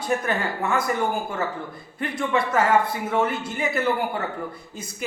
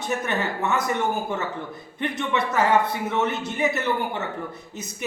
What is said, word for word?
क्षेत्र हैं वहाँ से लोगों को रख लो, फिर जो बचता है आप सिंगरौली जिले के लोगों को रख लो। इसके